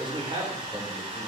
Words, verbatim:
We have